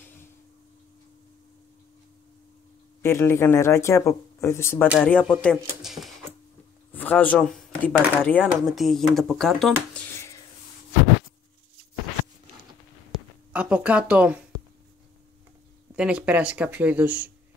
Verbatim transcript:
Πήρε λίγα νεράκια από, στην μπαταρία, οπότε βγάζω την μπαταρία, να δούμε τι γίνεται από κάτω. Από κάτω δεν έχει περάσει κάποιο είδος